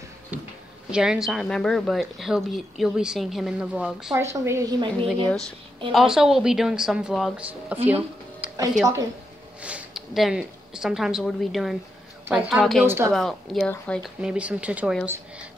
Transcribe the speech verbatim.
Jaren's not a member, but he'll be you'll be seeing him in the vlogs. Sorry, some videos he might be in videos. And also, we'll be doing some vlogs, a few, mm-hmm. a and few. Talking. Then sometimes we'll be doing like, like talking about yeah, like maybe some tutorials.